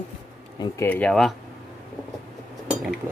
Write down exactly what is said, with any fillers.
en que ya va. Por ejemplo,